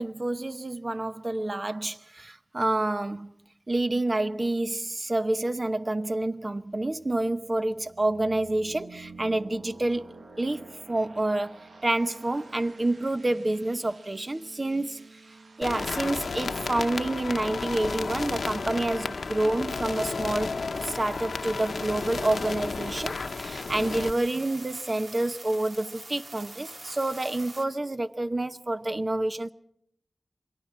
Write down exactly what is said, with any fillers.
Infosys is one of the large um, leading I T services and a consultant companies, known for its organization and a digitally form, uh, transform and improve their business operations. Since yeah, since its founding in nineteen eighty-one, the company has grown from a small startup to the global organization and delivering the centers over the fifty countries. So the Infosys is recognized for the innovation